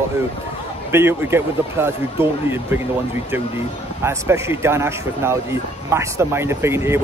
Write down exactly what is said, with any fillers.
to be able to get with the players we don't need and bring in the ones we do need, and especially Dan Ashford now, the mastermind of being able